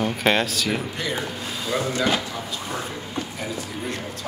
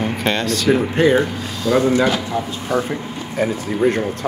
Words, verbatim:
Okay, I see. It's been repaired, but other than that, the top is perfect, and it's the original top.